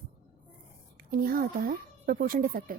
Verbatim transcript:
And यहाँ आता है प्रोपोर्शन डिफेक्टिव।